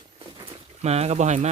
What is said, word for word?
มาก็บ่ให้มา